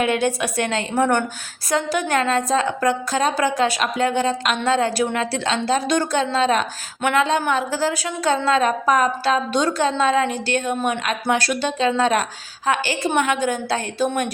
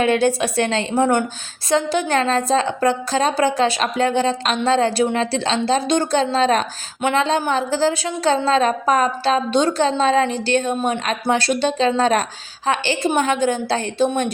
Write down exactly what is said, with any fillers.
मिळेलच असे नाही. म्हणून संत ज्ञानाचा प्र खरा प्रकाश आपल्या घरात आणणारा, जीवनातील अंधार दूर करणारा, मनाला मार्गदर्शन करणारा, पाप ताप दूर करणारा आणि देह मन आत्मा शुद्ध करणारा हा एक महाग्रंथ आहे, तो म्हणजे